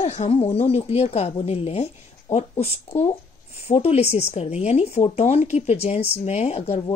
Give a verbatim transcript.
हम mononuclear carbonyl लें और उसको फोटोलिसिस कर दें, यानी फोटोन की प्रेजेंस में अगर वो